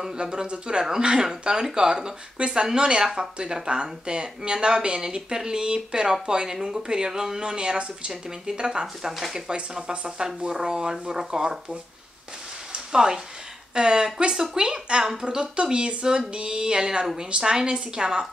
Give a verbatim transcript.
la bronzatura era ormai un lontano ricordo, questa non era affatto idratante, mi andava bene lì per lì, però poi nel lungo periodo non era sufficientemente idratante, tant'è che poi sono passata al burro, al burro corpo. Poi eh, questo qui è un prodotto viso di Helena Rubinstein e si chiama